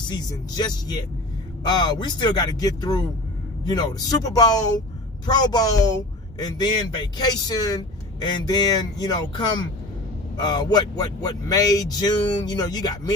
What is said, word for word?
season just yet. Uh, we still got to get through, you know, the Super Bowl, Pro Bowl, and then vacation, and then, you know, come uh, what what what May, June, you know, you got me.